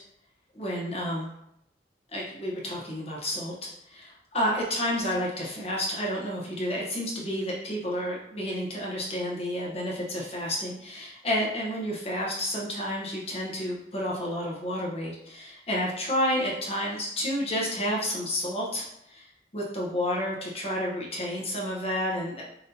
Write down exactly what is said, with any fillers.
when um, I, we were talking about salt. Uh, at times I like to fast. I don't know if you do that. It seems to be that people are beginning to understand the uh, benefits of fasting. And, and when you fast, sometimes you tend to put off a lot of water weight. And I've tried at times to just have some salt with the water to try to retain some of that. And